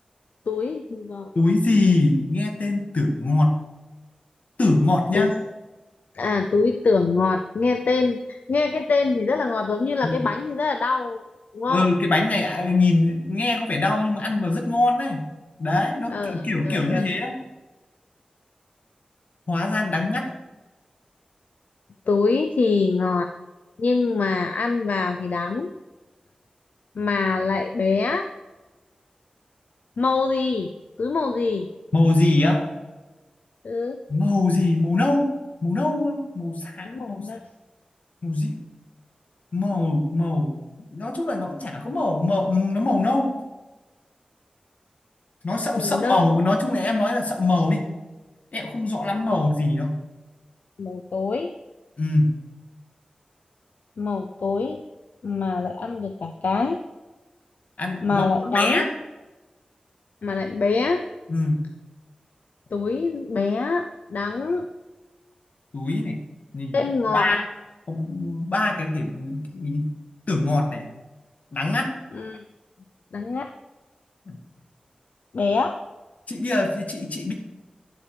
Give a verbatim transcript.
Túi vỏ. Túi gì? Nghe tên tưởng ngọt. Tưởng ngọt nhá. À, túi tưởng ngọt, nghe tên, nghe cái tên thì rất là ngọt, giống như là cái bánh thì rất là đau, đúng không? Ừ, cái bánh này à, nhìn nghe có vẻ đau nhưng mà ăn vào rất ngon đấy. Đấy, nó kiểu ờ, kiểu, kiểu được như được. thế đấy. Hóa ra đắng ngắt. Túi thì ngọt nhưng mà ăn vào thì đắng, mà lại bé. Màu gì? Túi màu gì? Màu gì á? Ừ. Màu gì? Màu nâu. Màu nâu, màu sáng, màu da, màu gì? Màu màu nói chung là nó cũng chả có màu, màu nó màu nâu. Nó sậm Màu sậm nâu, màu, nói chung là em nói là sậm màu đi. Em không rõ lắm màu gì đâu. màu tối, Ừ. màu tối mà lại ăn được cả cái, Ăn mà nó lại cũng bé. đắng, mà lại bé. Ừ. Túi bé, đắng, Túi này nhìn có tên ngọt. ba có ba cái điểm tưởng ngọt này, đắng ngắt. Ừ. Đắng ngắt, bé. Chị bây giờ thì chị chị bị